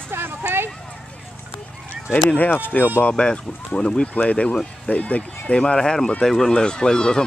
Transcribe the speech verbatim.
Time, okay? They didn't have steel ball bats when we played. They wouldn't. They they they might have had them, but they wouldn't let us play with them.